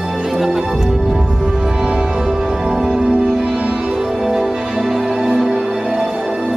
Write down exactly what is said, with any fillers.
(no speech)